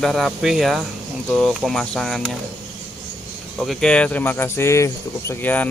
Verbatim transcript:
Udah rapi ya untuk pemasangannya. Oke guys, terima kasih, cukup sekian.